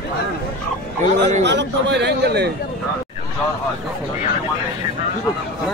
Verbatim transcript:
ভালো সবাই রেঙ্গেলে